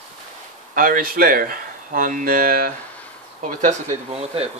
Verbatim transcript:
Irish Flare. Han eh, har vi testat lite på motell på